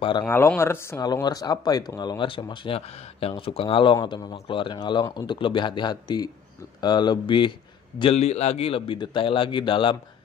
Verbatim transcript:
para ngalongers. Ngalongers apa itu? Ngalongers ya maksudnya yang suka ngalong atau memang keluarnya ngalong, untuk lebih hati-hati, uh, lebih jeli lagi, lebih detail lagi dalam